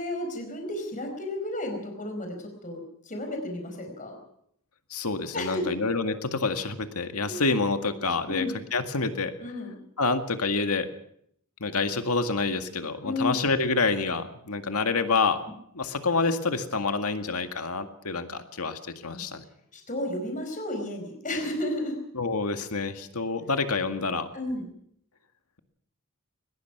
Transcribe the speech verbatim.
を自分で開けるぐらいのところまでちょっと極めてみませんか？そうですね、なんか色々ネットとかで調べて、安いものとかでかうん。き集めて、うん。ま、なんとか家で、ま、外食ほどじゃないですけど、ま、楽しうん。めるぐらいには、なんかなれれば、ま、そこまでストレス溜まらないんじゃないかなってなんか気はしてきましあ、たね。人を呼びましょう、家に。そうですね、人を誰か呼んだらうん。